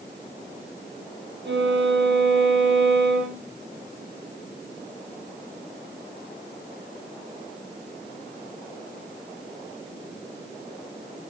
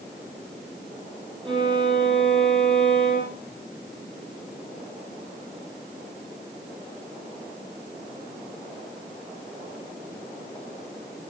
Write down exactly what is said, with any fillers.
(no speech)